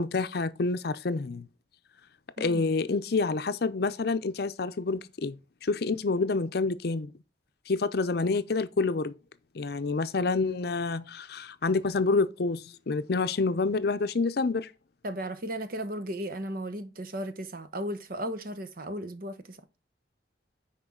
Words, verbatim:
متاحة كل الناس عارفينها يعني. إمم. آآ أنتِ على حسب مثلًا أنتِ عايزة تعرفي برجِك إيه، شوفي أنتِ مولودة من كام لكام، في فترة زمنية كده لكل برج، يعني مثلًا عندِك مثلًا برج القوس من اتنين وعشرين نوفمبر لواحد وعشرين ديسمبر. طب اعرفي لي أنا كده برج إيه، أنا مواليد شهر تسعة أول ف أول شهر تسعة أول أسبوع في تسعة.